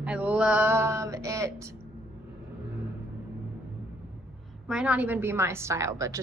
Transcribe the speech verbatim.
I love it. Might not even be my style, but just